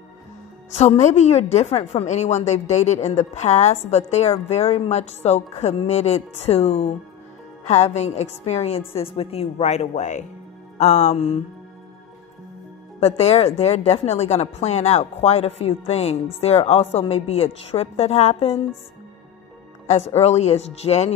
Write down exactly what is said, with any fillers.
So maybe you're different from anyone they've dated in the past, but they are very much so committed to having experiences with you right away. Um, but they're, they're definitely going to plan out quite a few things. There also may be a trip that happens as early as January.